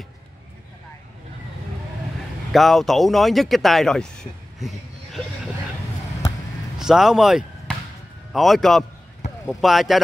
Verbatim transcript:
Cao thủ nói nhức cái tay rồi. sáu mươi hỏi cơm một pha chả